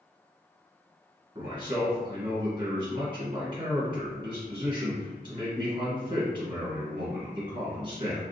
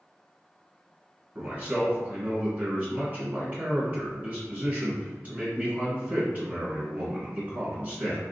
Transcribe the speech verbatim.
For myself, I know that there is much in my character and disposition to make me unfit to marry a woman of the common stamp.